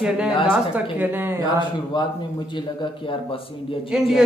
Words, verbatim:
खेले, लास्ट तक खेले यार। शुरुआत में मुझे लगा कि यार बस इंडिया इंडिया